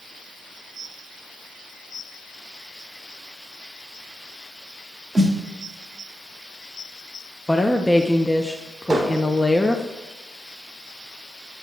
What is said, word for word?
Whatever baking dish, put in a layer of